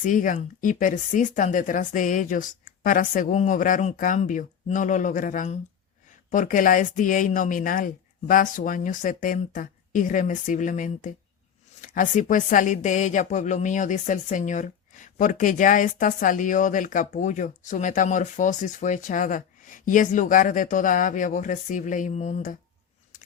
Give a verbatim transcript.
sigan y persistan detrás de ellos para según obrar un cambio, no lo lograrán, porque la S D A nominal va a su año setenta irremisiblemente. Así pues, salid de ella, pueblo mío, dice el Señor, porque ya ésta salió del capullo, su metamorfosis fue echada, y es lugar de toda ave aborrecible e inmunda.